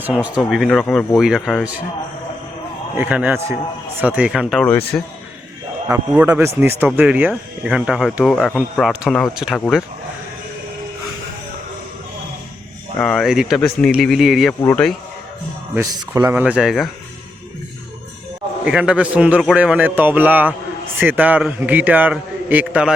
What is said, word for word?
সমস্ত বিভিন্ন রকমের বই রাখা হয়েছে এখানে আছে, সাথে এখানটাও রয়েছে। আর পুরোটা বেশ নিস্তব্ধ এরিয়া। এখানটা হয়তো এখন প্রার্থনা হচ্ছে ঠাকুরের। আর এদিকটা বেশ নিলিবিলি এরিয়া, পুরোটাই বেশ খোলামেলা জায়গা। এখানটা বেশ সুন্দর করে মানে তবলা, সেতার, গিটার, একতারা